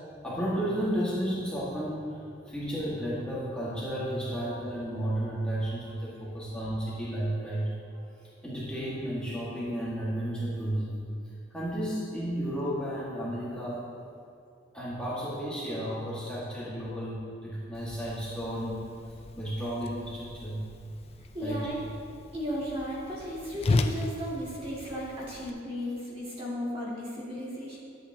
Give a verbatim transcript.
Abroad tourism destinations often feature a blend of cultural, historical, and modern attractions with a focus on city life, right? Entertainment, shopping, and adventure tourism. Countries in Europe and America and parts of Asia offer structured global recognized sites governed by strong infrastructure, right? Yeah, you're right, but history teaches the mistakes like ancient ruins, wisdom of early civilization.